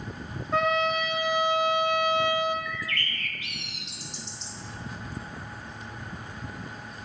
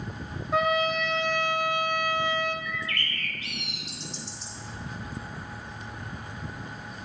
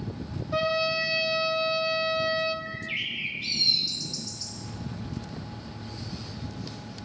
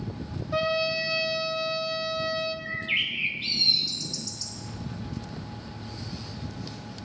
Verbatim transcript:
(no speech)